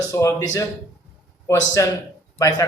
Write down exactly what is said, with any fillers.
solve this question by factor